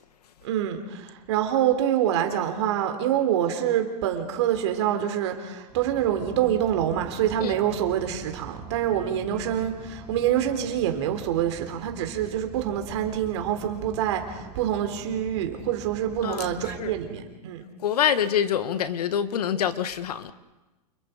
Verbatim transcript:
嗯，然后对于我来讲的话，因为我是本科的学校，就是都是那种一栋一栋楼嘛，所以它没有所谓的食堂。但是我们研究生，我们研究生其实也没有所谓的食堂，它只是就是不同的餐厅，然后分布在不同的区域，或者说是不同的专业里面。嗯，国外的这种感觉都不能叫做食堂了。